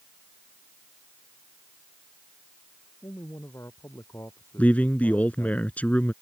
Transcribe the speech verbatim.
Leaving the old mare to ruminate.